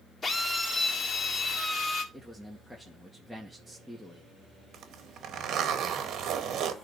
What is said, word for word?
It was an impression which vanished speedily.